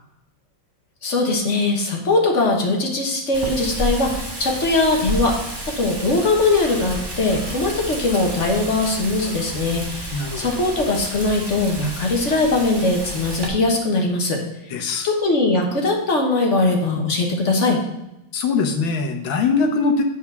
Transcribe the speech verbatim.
そうですね。サポートが充実している自治体は、チャットや電話、あと動画マニュアルがあって、困った時も対応がスムーズですね。なるほど。サポートが少ないと分かりづらい場面でつまずきやすくなります。です。特に役立った案内があれば教えてください。そうですね。大学の